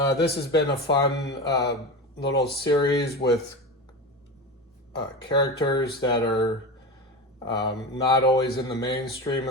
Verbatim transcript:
Uh, this has been a fun uh, little series with uh, characters that are um, not always in the mainstream